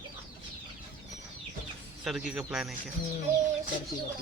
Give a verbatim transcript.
Cerci का plan है क्या? सर्की का